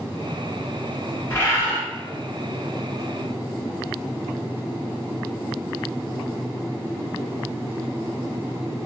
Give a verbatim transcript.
(no speech)